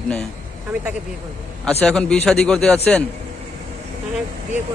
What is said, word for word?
আমি তাকে বিয়ে করব। আচ্ছা, এখন বিয়ে শাদী করতে যাচ্ছেন? হ্যাঁ, বিয়ে